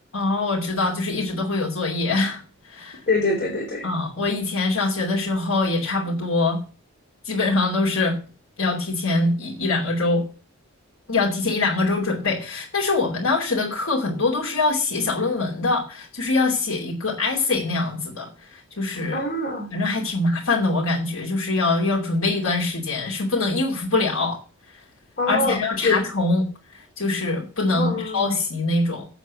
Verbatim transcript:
哦，我知道，就是一直都会有作业。对对对对对。嗯，我以前上学的时候也差不多，基本上都是要提前一一两个周，要提前一两个周准备。但是我们当时的课很多都是要写小论文的，就是要写一个 essay 那样子的，就是哦，反正还挺麻烦的，我感觉就是要要准备一段时间，是不能应付不了，而且还哦，要查对。重，就是不能抄哦袭那种。